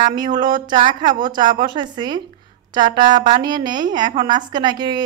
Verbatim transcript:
আমি হলো চা খাবো, চা বসাইছি, চাটা বানিয়ে নেই এখন। আজকে নাকি